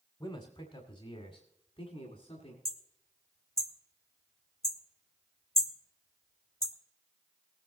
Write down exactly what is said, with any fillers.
Wemyss pricked up his ears, thinking it was something